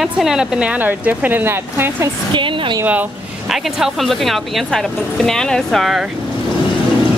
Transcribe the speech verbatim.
Plantain and a banana are different in that plantain skin, I mean, well, I can tell from looking out the inside of the bananas are